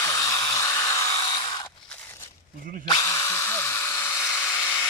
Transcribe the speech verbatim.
Ucunu kesmek var mı?